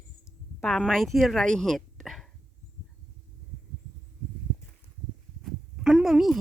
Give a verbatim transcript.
ป่าไม้ที่ไร้เห็ดมันบ่มี